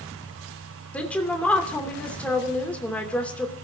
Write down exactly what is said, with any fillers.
Didn't your mama tell me this terrible news when I dressed her